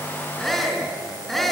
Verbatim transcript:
(no speech)